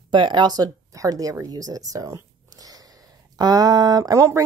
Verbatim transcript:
but I also hardly ever use it, so. Um, I won't bring